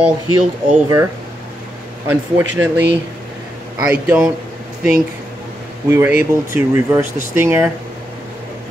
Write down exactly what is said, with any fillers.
all healed over. Unfortunately, I don't think we were able to reverse the stinger.